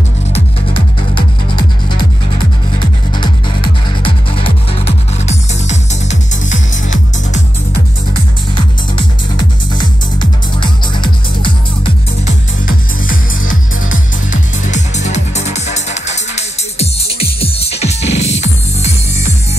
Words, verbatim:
(no speech)